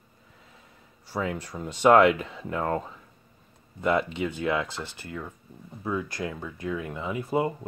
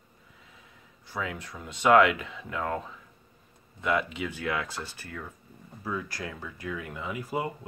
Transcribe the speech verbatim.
frames from the side. Now that gives you access to your brood chamber during the honey flow